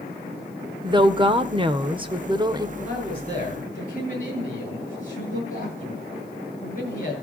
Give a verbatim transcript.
Though God knows with little... When I was there, there came an Indian to look after me. When he had